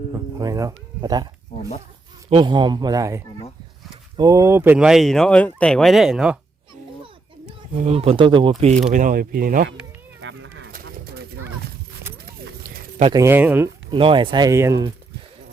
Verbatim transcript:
ทำไมเนาะมาตะหอมปะโอ้หอมมาได้โอ้เป็นไว้เนาะแตกไว้ได้เนาะฝนตกแต่หัวปีหัวปีน้อยปีนี้เนาะปลากระแงงน้อยใส่อัน